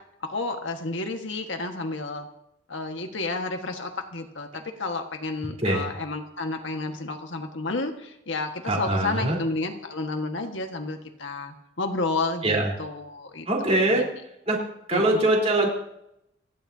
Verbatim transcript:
Aku, eee, sendiri sih kadang sambil, eee, ya itu ya refresh otak gitu. Tapi kalau pengen, eee, Oke. emang ke sana pengen ngabisin waktu sama temen, ya kita selalu ke sana gitu, Heeh. mendingan alun-alun aja sambil kita ngobrol Iya. gitu, itu Oke. jadi Nah, kalau mhm. cuaca lag